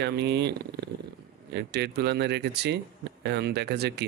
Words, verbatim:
আমি টেট প্ল্যানে রেখেছি, এখন দেখা যাক কি